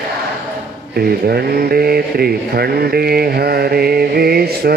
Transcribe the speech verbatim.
त्रिदंडे त्रिखंडे हरे विश्व